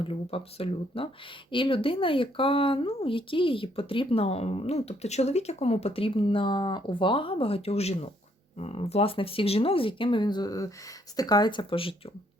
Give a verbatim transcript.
люб абсолютно. І людина, яка, ну, якій потрібна, ну, тобто чоловік, якому потрібна увага багатьох жінок. Власне, всіх жінок, з якими він стикається по життю.